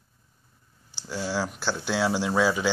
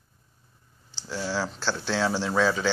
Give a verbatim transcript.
uh, cut it down and then routed it out.